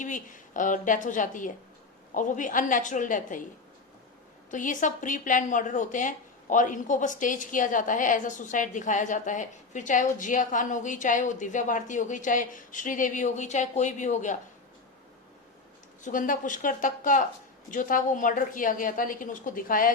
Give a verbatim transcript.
भी डेथ हो जाती है और वो भी अननेचुरल डेथ है ये। तो ये सब प्री प्लान मर्डर होते हैं और इनको बस स्टेज किया जाता है, एज अ सुसाइड दिखाया जाता है। फिर चाहे वो जिया खान हो गई, चाहे वो दिव्या भारती हो गई, चाहे श्रीदेवी हो गई, चाहे कोई भी हो गया, सुगंधा पुष्कर तक का जो था वो मर्डर किया गया था, लेकिन उसको दिखाया